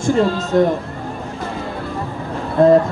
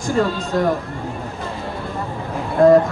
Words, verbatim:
여기 있어요. 어,